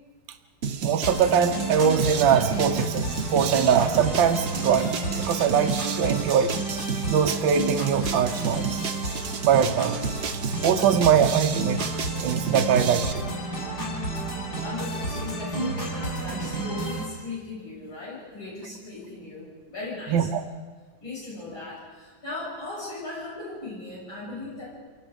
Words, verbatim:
Most of the time, I was in uh, sports itself, sports and uh, sometimes drawing because I like to enjoy those creating new art forms. But uh, sports was my ultimate things that I like. Another thing definitely has coding streak in you, right? Creative streak in you. Very nice. Pleased to know that. Now, also, in my humble opinion, I believe that